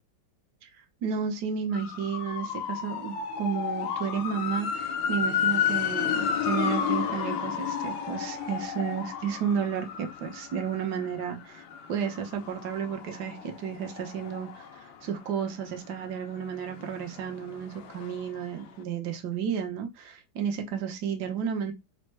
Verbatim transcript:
No, sí, me imagino, en este caso, como tú eres mamá, me imagino que tener a tu hija lejos, este, pues, es, es, es un dolor que, pues, de alguna manera puede ser soportable porque sabes que tu hija está haciendo sus cosas, está de alguna manera progresando, ¿no? En su camino de, de, de su vida, ¿no? En ese caso, sí, de alguna manera.